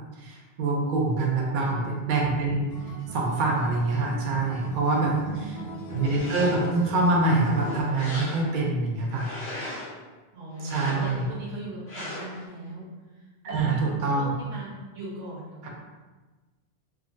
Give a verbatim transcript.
รวมกลุ่มกันแบบบาง แบ่งเป็น สอง ฝั่ง อะไรอย่างเงี้ยค่ะ ใช่ เพราะว่าแบบ Manager แบบเพิ่งเข้ามาใหม่ แล้วแบบทำงานไม่ค่อยเป็น อย่างเงี้ยค่ะ อ๋อ ใชแสดงว่าค่ นนี้เขาอยู่กับคุณมานานแล้ว อันอา นี้ถเป็นูกต้อง น้องที่มาอยู่ก่อน ค่ะ